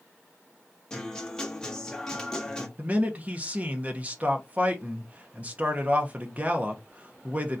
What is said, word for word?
The minute he seen that he stopped fighting and started off at a gallop, the way the